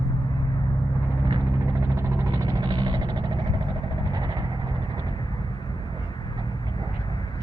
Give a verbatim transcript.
(no speech)